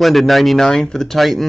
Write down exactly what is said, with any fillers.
Splendid ninety-nine for the Titans.